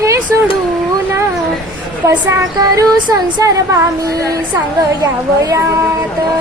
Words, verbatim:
हे सोडून कसा करू संसार बामी सांग या वयात.